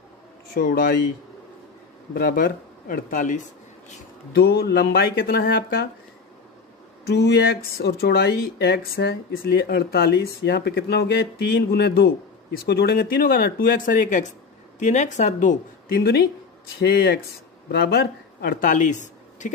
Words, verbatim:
चौड़ाई बराबर अड़तालीस। दो लंबाई कितना है आपका टू एक्स और चौड़ाई x है, इसलिए अड़तालीस। यहाँ पे कितना हो गया तीन गुने दो, इसको जोड़ेंगे तीन होगा ना, टू एक्स और एक एक्स, तीन एक्स और दो, तीन दूनी छः एक्स बराबर अड़तालीस।